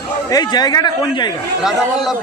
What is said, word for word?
এই জায়গাটা কোন জায়গা? রাধাবল্লভ